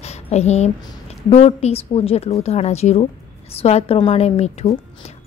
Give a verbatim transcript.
અહીં દોઢ ટીસ્પૂન જેટલું ધાણા જીરું, સ્વાદ પ્રમાણે મીઠું